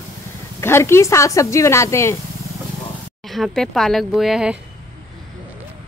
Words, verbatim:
घर की साग सब्जी बनाते हैं। यहाँ पे पालक बोया है,